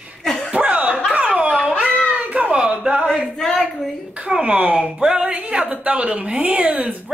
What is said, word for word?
Bro, come on, man. Come on, dog. Exactly. Come on, bro. You have to throw them hands, bro.